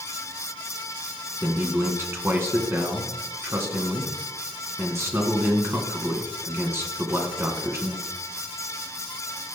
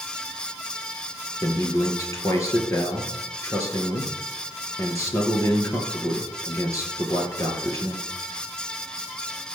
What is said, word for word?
Then he blinked twice at Val, trustingly, and snuggled in comfortably against the Black Doctor's neck.